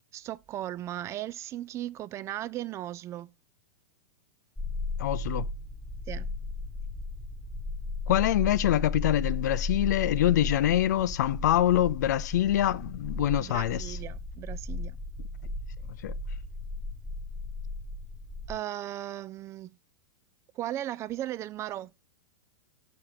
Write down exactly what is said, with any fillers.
Stoccolma, Helsinki, Copenaghen, Oslo. Oslo. Sì. Qual è invece la capitale del Brasile? Rio de Janeiro, San Paolo, Brasilia, Buenos Aires. Brasilia, Brasilia. Bellissimo, cioè. Ehm, qual è la capitale del Marò?